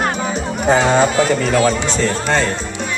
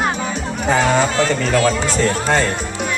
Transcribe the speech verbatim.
ครับก็จะมีรางวัลพิเศษให้